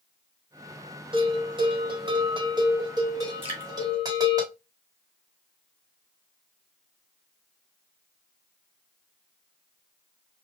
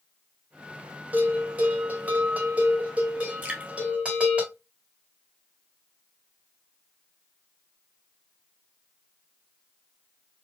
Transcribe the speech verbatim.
(no speech)